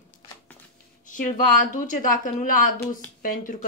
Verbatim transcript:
și îl va aduce dacă nu l-a adus, pentru că